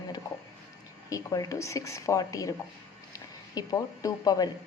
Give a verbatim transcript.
இருக்கும் equal to six forty இருக்கும். இப்போது டூ பவர்